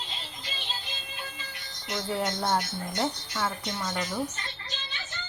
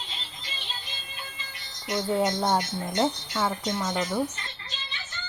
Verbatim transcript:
ಪೂಜೆ ಎಲ್ಲ ಆದಮೇಲೆ ಆರತಿ ಮಾಡೋದು.